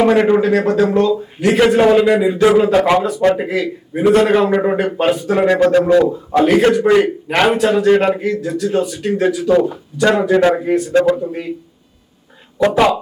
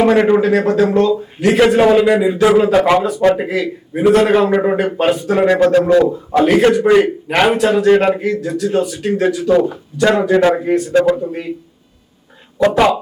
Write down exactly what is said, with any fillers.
నేపథ్యంలో లీకేజీల వల్లనే నిరుద్యోగులంతా కాంగ్రెస్ పార్టీకి వినుదనగా ఉన్నటువంటి పరిస్థితుల నేపథ్యంలో ఆ లీకేజ్ పై న్యాయ విచారణ చేయడానికి జడ్జితో సిట్టింగ్ జడ్జితో విచారణ చేయడానికి సిద్ధపడుతుంది. కొత్త